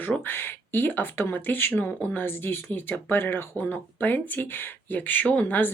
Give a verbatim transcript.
і автоматично у нас здійснюється перерахунок пенсій, якщо у нас